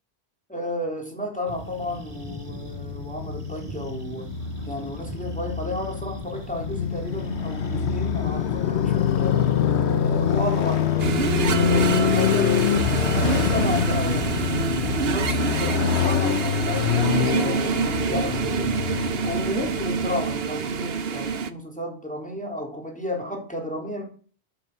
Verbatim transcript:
آه، سمعت عنها طبعا و- وعملت ضجة ويعني وناس كتير اتفرجت عليها، وأنا الصراحة اتفرجت على جزء تقريبا أو جزئين، أنا على فكرة مش فاكر. آه، أروع مسلسل سبع حلقات. بص سبع حلقات يعني أنا بموت في الدراما، لو في لو في مسلسلات درامية أو كوميدية بحبكة درامية